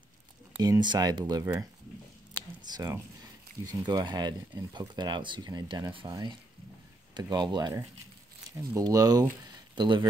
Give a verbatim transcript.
inside the liver. So you can go ahead and poke that out so you can identify the gallbladder. And below the liver